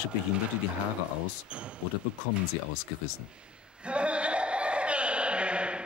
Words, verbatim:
Behinderte die Haare aus oder bekommen sie ausgerissen.